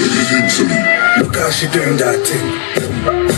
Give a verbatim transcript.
Look how she doing that thing.